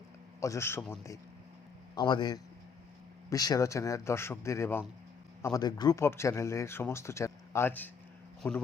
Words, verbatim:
অজস্র মন্দির। আমাদের বিশ্বের রচনার দর্শকদের এবং আমাদের গ্রুপ অফ চ্যানেলের সমস্ত চ্যানেল আজ হনুমান